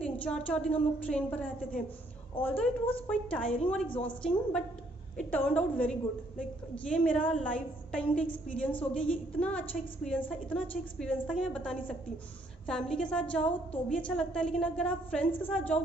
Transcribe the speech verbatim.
तीन चार चार दिन हम लोग ट्रेन पर रहते थे. Although it was quite tiring और exhausting but it turned out very good. Like ये मेरा लाइफ टाइम का एक्सपीरियंस हो गया. ये इतना अच्छा एक्सपीरियंस था इतना अच्छा एक्सपीरियंस था कि मैं बता नहीं सकती. फैमिली के साथ जाओ तो भी अच्छा लगता है, लेकिन अगर आप फ्रेंड्स के साथ जाओ